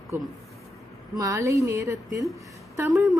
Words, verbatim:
மாலை நேரத்தில் தமிழ்